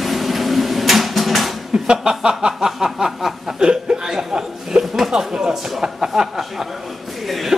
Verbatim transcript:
아이고.